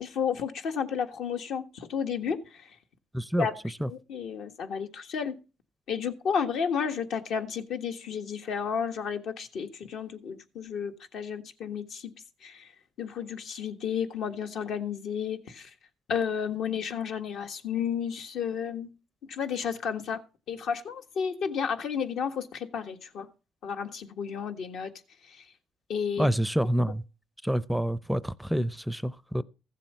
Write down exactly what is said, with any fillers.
Il faut faut que tu fasses un peu la promotion, surtout au début C'est et sûr, c'est après, sûr. heu, ça va aller tout seul. Et du coup, en vrai, moi, je taclais un petit peu des sujets différents. Genre, à l'époque, j'étais étudiante, du coup du coup, je partageais un petit peu mes tips de productivité, comment bien s'organiser, heu, mon échange en Erasmus, heu, tu vois, des choses comme ça. Et franchement, c'est c'est bien. Après, bien évidemment, il faut se préparer, tu vois? Faut avoir un petit brouillon, des notes Ouais, et c'est sûr, non. C'est sûr, il faut, faut être prêt, c'est sûr que